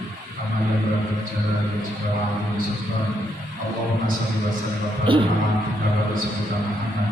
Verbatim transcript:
Allahumma salli wa sallim wa barik ala Muhammad